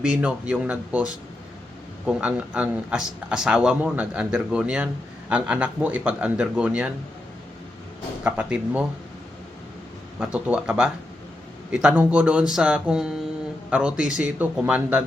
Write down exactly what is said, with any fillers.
Bino yung nag-post kung ang ang as, asawa mo nag-undergo niyan, ang anak mo ipag-undergo niyan, kapatid mo, matutuwa ka ba? Itanong ko doon sa kung R O T C ito, commandant